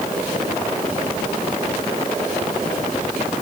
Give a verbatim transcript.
(no speech)